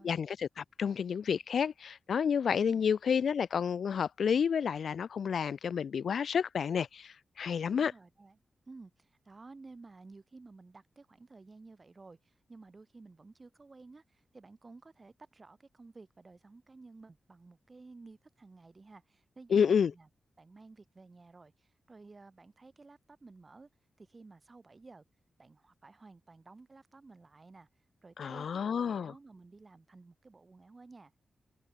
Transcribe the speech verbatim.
dành cái sự tập trung cho những việc khác. Đó, như vậy thì nhiều khi nó lại còn hợp lý với lại là nó không làm cho mình bị quá sức bạn nè. Hay lắm Đúng á! rồi đó bạn. Ừm, đó, nên mà nhiều khi mà mình đặt cái khoảng thời gian như vậy rồi, nhưng mà đôi khi mình vẫn chưa có quen á, thì bạn cũng có thể tách rõ cái công việc và đời sống cá nhân mình bằng một cái nghi thức hàng ngày đi ha. Ví dụ Ừm, là ừm. bạn, à, bạn mang việc về nhà rồi, rồi, ờ, bạn thấy cái laptop mình mở, thì khi mà sau bảy giờ bạn h phải hoàn toàn đóng cái laptop mình lại nè, rồi thay cái bộ quần Ờ! áo mà mình đi làm thành một cái bộ quần áo ở nhà.